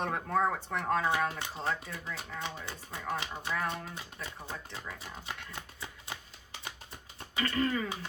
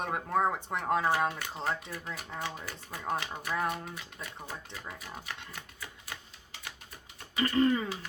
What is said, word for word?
A little bit more what's going on around the collective right now. What is going on around the collective right now?